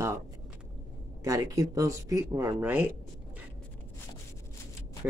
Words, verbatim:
up. Got to keep those feet warm, right?